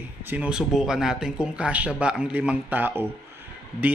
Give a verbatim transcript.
Sinusubukan natin kung kasya ba ang limang tao